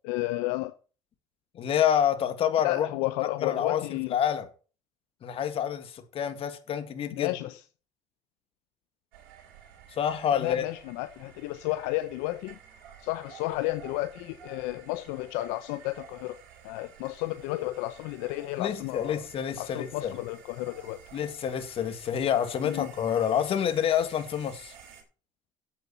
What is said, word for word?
آه، اللي هي تعتبر لا هو واحدة خ- من أكبر هو العواصم في دلوقتي العالم من حيث عدد السكان، فيها سكان كبير ماشي. جدا. بس صح ولا تمام ايه؟ ماشي، انا معاك في الحته دي. بس هو حاليا دلوقتي صح. بس هو حاليا دلوقتي آه، مصر ما بقتش على العاصمه بتاعتها القاهره، يعني اتنصبت دلوقتي، بقت العاصمه الاداريه هي العاصمه. لسه لسه لسه عاصمه مصر لسه بدل القاهره دلوقتي. لسه لسه لسه هي عاصمتها امم القاهرة، العاصمة الإدارية أصلا في مصر.